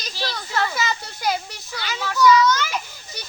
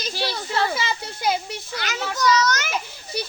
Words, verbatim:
শিশু শশা চুষে বিশু মশা